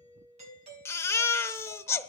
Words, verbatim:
(no speech)